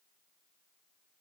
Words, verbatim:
(no speech)